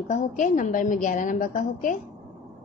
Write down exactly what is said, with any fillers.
का होके नंबर में ग्यारह नंबर का होके